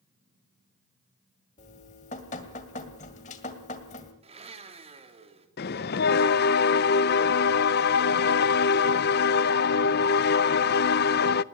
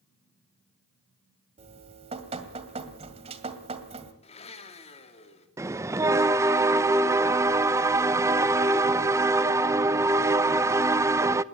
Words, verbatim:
(no speech)